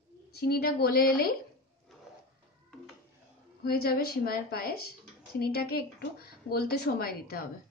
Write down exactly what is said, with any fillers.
চিনিটা গলে এলেই হয়ে যাবে সিমাইয়ের পায়েস। চিনিটাকে একটু গলতে সময় দিতে হবে।